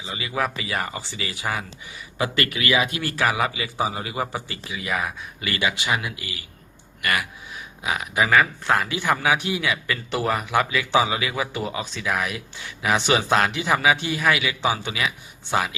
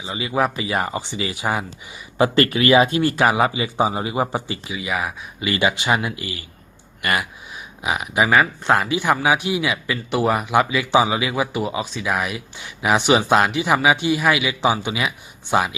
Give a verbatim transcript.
เราเรียกว่าปฏิกิริยาออกซิเดชันปฏิกิริยาที่มีการรับอิเล็กตรอนเราเรียกว่าปฏิกิริยารีดักชันนั่นเองนะดังนั้นสารที่ทำหน้าที่เนี่ยเป็นตัวรับอิเล็กตรอนเราเรียกว่าตัวออกซิไดซ์นะส่วนสารที่ทำหน้าที่ให้อิเล็กตรอนตัวนี้สาร